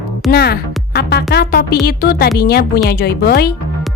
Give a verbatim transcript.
Nah, apakah topi itu tadinya punya Joy Boy?